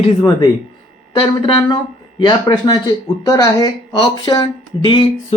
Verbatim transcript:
सिरीजमध्ये. तर मित्रांनो या प्रश्नाचे उत्तर आहे ऑप्शन डी.